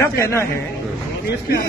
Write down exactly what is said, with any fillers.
क्या कहना है?